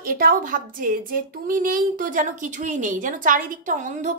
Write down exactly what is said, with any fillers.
এটাও ভাবছে যে তুমি নেই তো যেন কিছুই নেই, যেন চারিদিকটা অন্ধকার।